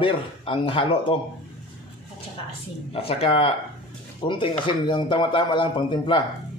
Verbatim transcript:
Beer ang halo to. At saka asin. At saka kunting asin, yung tama-tama lang pang timpla.